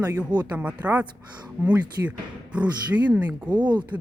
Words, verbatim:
його там матрац мультипружинний, голд.